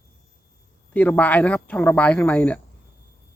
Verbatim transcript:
ที่ระบายนะครับช่องระบายข้างในเนี่ย